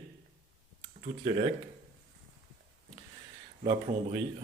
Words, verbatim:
toutes les règles. La plomberie.